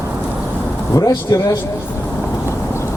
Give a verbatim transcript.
Врешті-решт,